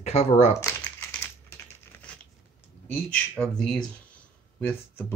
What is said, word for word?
cover up each of these with the